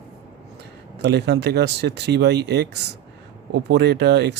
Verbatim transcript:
তাহলে এখান থেকে আসছে থ্রি বাই এক্স, ওপরে এটা এক্স